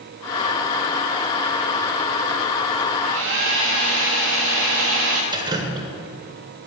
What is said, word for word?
(no speech)